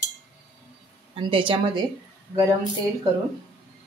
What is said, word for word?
आणि त्याच्यामध्ये गरम तेल करून